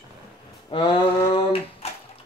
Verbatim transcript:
Um,